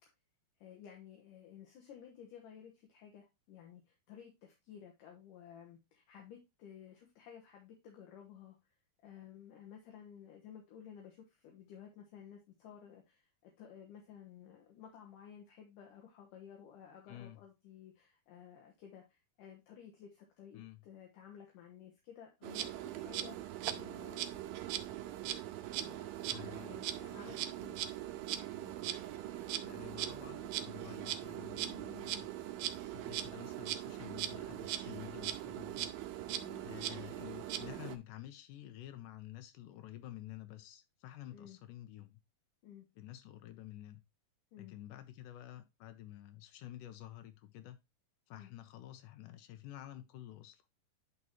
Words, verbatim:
يعني ان السوشيال ميديا دي غيرت فيك حاجه، يعني طريقه تفكيرك، او حبيت شفت حاجه فحبيت تجربها. مثلا زي ما بتقول انا بشوف فيديوهات مثلا الناس بتصور مثلا مطعم معين فحب اروح اغيره اجرب، قصدي كده طريقه لبسك، طريقه مم. تعاملك مع الناس كده غير نتعاملش غير مع الناس القريبة مننا بس، فإحنا امم متأثّرين بيهم، امم بالناس القريبة مننا. امم لكن بعد كده بقى، بعد ما السوشيال ميديا ظهرت وكده، امم فإحنا خلاص إحنا شايفين العالم كُلّه أصلًا.